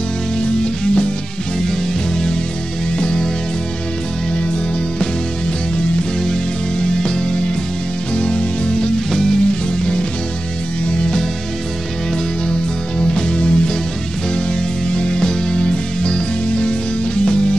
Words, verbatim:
(no speech)